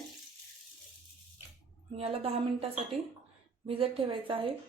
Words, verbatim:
याला दहा मिनिटासाठी भिजत ठेवायचं आहे.